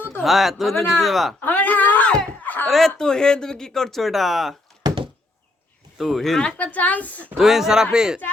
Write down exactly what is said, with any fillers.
হ্যাঁ তুমি তো জিতে যাবা। আরে তুহিন তুমি কি করছো এটা? তুহিন আরেকটা চান্স তুহিন সারা পে